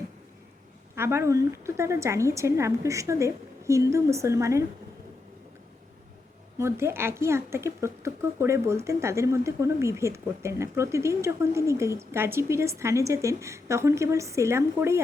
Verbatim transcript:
আবার অন্যত্র তারা জানিয়েছেন রামকৃষ্ণদেব হিন্দু মুসলমানের মধ্যে একই আত্মাকে প্রত্যক্ষ করে বলতেন, তাদের মধ্যে কোনো বিভেদ করতেন না। প্রতিদিন যখন তিনি গাজী পীরের স্থানে যেতেন তখন কেবল সেলাম করেই